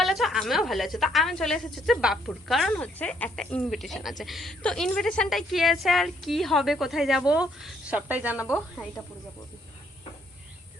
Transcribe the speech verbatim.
ভালো আছো, আমিও ভালো আছি। তো আমি চলে এসেছি হচ্ছে বাপুর, কারণ হচ্ছে একটা ইনভিটেশন আছে। তো ইনভিটেশনটাই কি আছে আর কি হবে, কোথায় যাব সবটাই জানাবো। হ্যাঁ, এটা পড়ে যাবো।